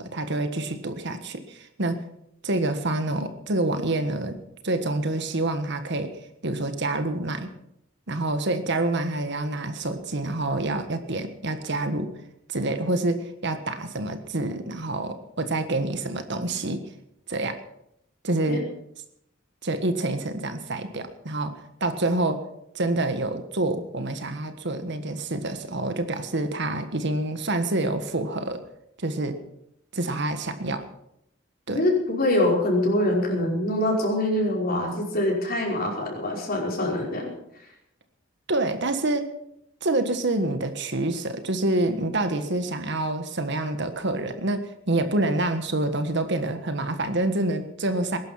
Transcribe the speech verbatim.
它就会继续读下去。那这个 funnel 这个网页呢，最终就是希望它可以，比如说加入 Line， 然后所以加入 Line 它要拿手机，然后要要点要加入之类的，或是要打什么字，然后我再给你什么东西，这样就是就一层一层这样筛掉，然后到最后真的有做我们想要做的那件事的时候，就表示它已经算是有符合，就是至少他想要。对，可是不会有很多人可能弄到中间就是哇，这真的太麻烦了吧，算了算了这样。对，但是这个就是你的取舍，就是你到底是想要什么样的客人，那你也不能让所有东西都变得很麻烦，真的真的最后筛